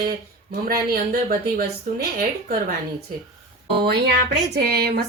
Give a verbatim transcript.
મમરાની અંદર બધી વસ્તુને એડ કરવાની છે. તો અહીંયા આપણે જે